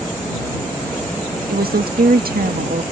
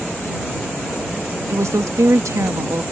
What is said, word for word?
It was so very terrible.